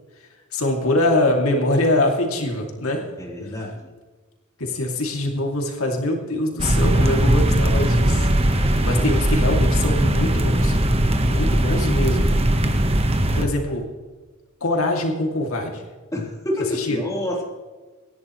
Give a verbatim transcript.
São pura memória afetiva, né? É verdade. Porque se assiste de novo, você faz, meu Deus do céu, como eu não gostava disso. Mas tem uns que realmente são muito bons. Muito bons mesmo. Por exemplo, Coragem com o Covarde. Você assistiu? Nossa,